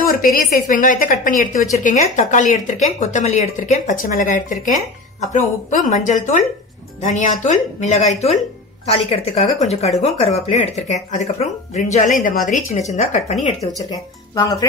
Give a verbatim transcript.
ஒரு பெரிய சைஸ் வெங்காயத்தை கட் பண்ணி எடுத்து வச்சிருக்கேங்க. தக்காளி எடுத்திருக்கேன், கொத்தமல்லி எடுத்திருக்கேன், பச்சை மிளகாய் எடுத்திருக்கேன், அப்புறம் உப்பு, மஞ்சள் தூள், தனியா தூள், மிளகாய் தூள், தாளிக்கிறதுக்காக கொஞ்சம் கடுகும் கருவேப்பிலையும் எடுத்திருக்கேன். அதுக்கப்புறம் பிரிஞ்சால இந்த மாதிரி சின்ன சின்னதா கட் பண்ணி எடுத்து வச்சிருக்கேன். வாங்க